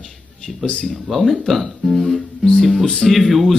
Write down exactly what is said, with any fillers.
Tipo assim, ó, vai aumentando. Se possível, use